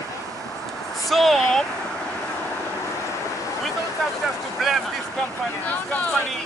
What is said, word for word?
So, we don't have just to blame this company. This company